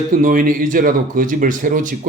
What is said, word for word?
노인이 이제라도 그 집을 새로 짓고